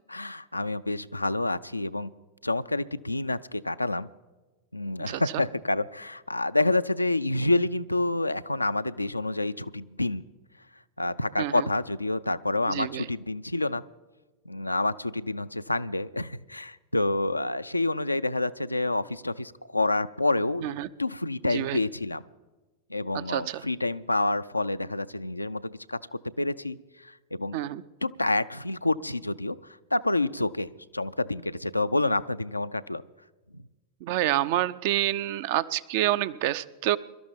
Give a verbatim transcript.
আমিও বেশ ভালো আছি এবং চমৎকার একটি দিন আজকে কাটালাম। উম আচ্ছা, আচ্ছা। কারণ আ দেখা যাচ্ছে যে ইউজুয়ালি কিন্তু এখন আমাদের দেশ অনুযায়ী ছুটির দিন আ থাকার হ্যাঁ, হ্যাঁ। কথা। যদিও তারপরেও জি আমার ভাই। ছুটির দিন ছিল না। উম আমার ছুটির দিন হচ্ছে সানডে। তো আ সেই অনুযায়ী দেখা যাচ্ছে যে অফিস-টফিস করার পরেও হ্যাঁ, হ্যাঁ। একটু ফ্রি জি টাইম ভাই। পেয়েছিলাম। এবং আচ্ছা, আ আচ্ছা। ফ্রি টাইম পাওয়ার ফলে দেখা যাচ্ছে যে নিজের মতো কিছু কাজ করতে পেরেছি এবং হ্যাঁ, হ্যাঁ। একটু টায়ার্ড ফিল করছি যদিও। তারপরেও ইটস ওকে। চমৎকার দিন কেটেছে। তো বলুন আপনার দিন কেমন কাটলো? ভাই আমার দিন আজকে অনেক ব্যস্ত